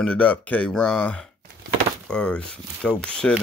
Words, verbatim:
Turn it up, K-Ron. Or dope shit.